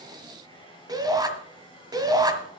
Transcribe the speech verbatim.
(no speech)